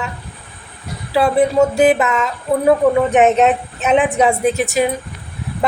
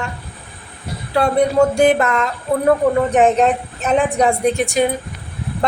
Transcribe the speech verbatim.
টবের মধ্যে বা অন্য কোনো জায়গায় এলাচ গাছ দেখেছেন বা